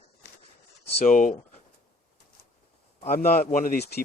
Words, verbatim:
So I'm not one of these people